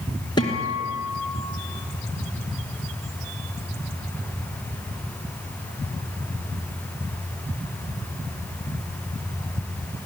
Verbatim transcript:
(no speech)